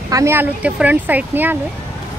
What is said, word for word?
आम्ही आलो ते फ्रंट साईडने आलोय.